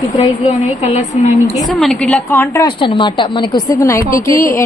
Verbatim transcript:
Price లో ఉన్నాయి colours ఉన్నాయి. సో మనకి ఇట్లా కాంట్రాస్ట్ అనమాట మనకి వస్తుంది నైట్ కి